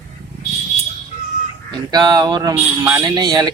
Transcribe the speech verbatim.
इनका और माने नहीं है।